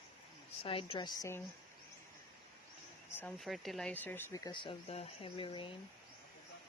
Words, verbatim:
side dressing, some fertilizers because of the heavy rain.